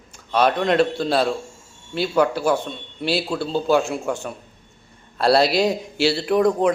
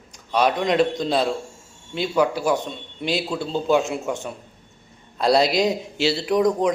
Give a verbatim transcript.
Auto నడుపుతున్నారు మీ పొట్ట కోసం, మీ కుటుంబ పోషణ కోసం. అలాగే ఎదుటోడు కూడా